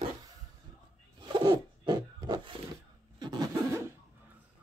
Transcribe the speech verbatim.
(no speech)